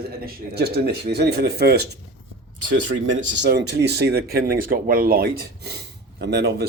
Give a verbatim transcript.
Initially, just it? initially. It's only for the first two or three minutes or so until you see the kindling's got well alight, and then obviously